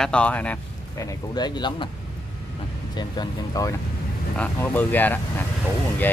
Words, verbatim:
Cá to hay nè, cây này củ đế dữ lắm nè, xem cho anh em coi nè, đó, không có bư ra đó, nè, củ còn về.